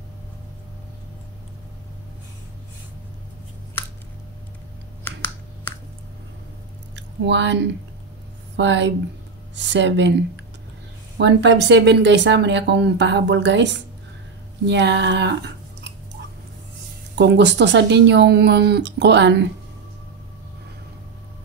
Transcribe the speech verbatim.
one five seven. one five seven guys ha, mani akong pahabol guys. Nya kung gusto sa ninyong kuan